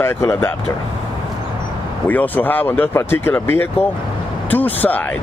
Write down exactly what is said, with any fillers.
motorcycle adapter. We also have on this particular vehicle two sides.